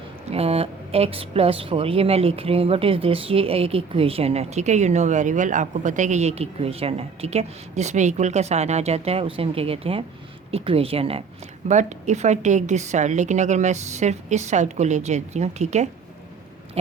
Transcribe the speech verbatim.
X plus four, ये मैं लिख रही हूँ, बट इज़ दिस, ये एक इक्वेशन है, ठीक है। यू नो वेरी वेल, आपको पता है कि ये एक इक्वेशन है, ठीक है, जिसमें इक्वल का साइन आ जाता है उसे हम क्या कहते हैं, इक्वेशन है। But if I take this side, लेकिन अगर मैं सिर्फ इस साइड को ले जाती हूँ, ठीक है,